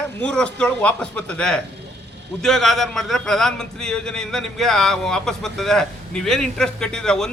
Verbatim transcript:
ಮೂರು ವರ್ಷದೊಳಗೆ ವಾಪಸ್ ಬರ್ತದೆ. ಉದ್ಯೋಗ ಆಧಾರ ಮಾಡಿದ್ರೆ ಪ್ರಧಾನಮಂತ್ರಿ ಯೋಜನೆಯಿಂದ ನಿಮಗೆ ವಾಪಸ್ ಬರ್ತದೆ. ನೀವೇನು ಇಂಟ್ರೆಸ್ಟ್ ಕಟ್ಟಿದ್ರೆ ಒಂದು